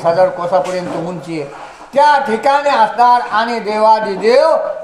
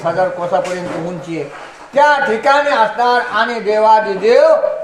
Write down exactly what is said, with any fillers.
हजार कोसापर्यंत उंची, त्या ठिकाणी असणार आणि देवादिदेव